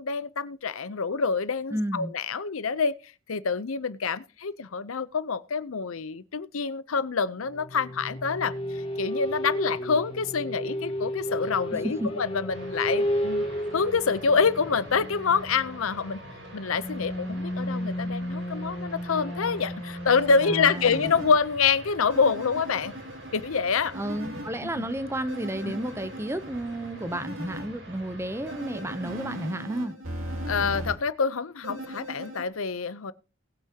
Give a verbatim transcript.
đang tâm trạng rũ rượi, đang sầu Ừm. não gì đó đi, thì tự nhiên mình cảm thấy, trời ơi, đâu có một cái mùi trứng chiên thơm lừng nó nó thoang thoảng tới là, kiểu như, nó đánh lạc hướng cái suy nghĩ cái của cái sự rầu rĩ của mình và mình lại, ừm, hướng cái sự chú ý của mình tới cái món ăn mà họ mình mình lại suy nghĩ: "Ủa, hổng biết ở đâu người ta đang nấu cái món đó nó thơm thế nhỉ?" Tự tự nhiên là, kiểu như, nó quên ngang cái nỗi buồn luôn á bạn, kiểu vậy á. Ờ, có lẽ là nó liên quan gì đấy đến một cái ký ức, ừm, của bạn chẳng hạn, ví dụ hồi bé mẹ bạn nấu cho bạn chẳng hạn á. Ờ, thật ra tôi hổng hổng phải bạn, tại vì hồi